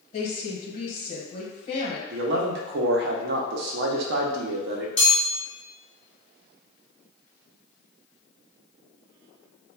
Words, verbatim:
They seem to be simply phantom. The eleventh Corps had not the slightest idea that it...